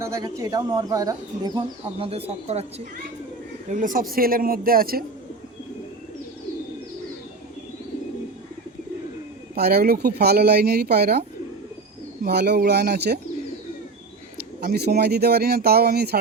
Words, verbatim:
দেখাচ্ছি, এটাও নর পায়রা, দেখুন আপনাদের সব করাচ্ছি। এগুলো সব সেলের মধ্যে আছে। পায়রাগুলো খুব ভালো লাইনেরই পায়রা, ভালো উড়ান আছে। আমি সময় দিতে পারি না, তাও আমি